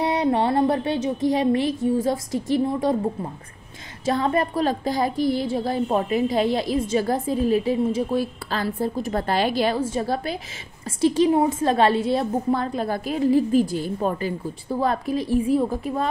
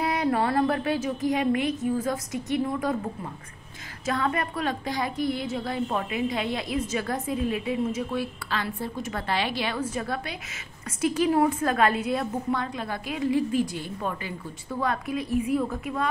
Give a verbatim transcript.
है नौ नंबर पे, जो कि है make use of sticky note और बुक मार्क्स। जहाँ पे आपको लगता है कि ये जगह इम्पॉर्टेंट है या इस जगह से रिलेटेड मुझे कोई आंसर कुछ बताया गया है, उस जगह पे स्टिकी नोट्स लगा लीजिए या बुक मार्क लगा के लिख दीजिए इम्पॉर्टेंट कुछ, तो वो आपके लिए ईजी होगा कि वो